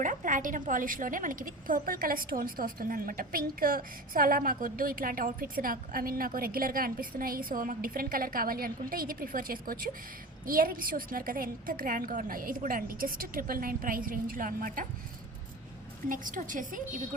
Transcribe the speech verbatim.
కూడా ప్లాటినం పాలిష్లోనే మనకి with purple colour స్టోన్స్తో వస్తుంది అనమాట. పింక్ సో అలా మాకు వద్దు, ఇట్లాంటి అవుట్ఫిట్స్ నాకు ఐ మీన్ నాకు రెగ్యులర్గా అనిపిస్తున్నాయి, సో మాకు డిఫరెంట్ కలర్ కావాలి అనుకుంటే ఇది ప్రిఫర్ చేసుకోవచ్చు. ఇయర్ రింగ్స్ చూస్తున్నారు కదా ఎంత గ్రాండ్గా ఉన్నాయో, ఇది కూడా అండి జస్ట్ ట్రిపుల్ నైన్ ప్రైస్ రేంజ్లో అనమాట. నెక్స్ట్ వచ్చేసి ఇవి